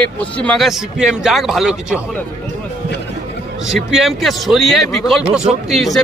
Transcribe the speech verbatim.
পশ্চিমবঙ্গের সিপিএম যাক, ভালো কিছু হবে। সিপিএম কে সরিয়ে বিকল্প শক্তি হিসেবে